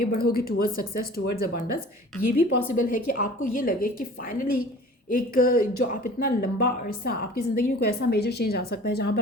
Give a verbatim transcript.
बढ़ोगे towards success, towards abundance. ये भी पॉसिबल है कि आपको ये लगे कि फाइनली एक जो आप इतना लंबा अरसा आपकी ज़िंदगी में कोई ऐसा मेजर चेंज आ सकता है जहाँ पर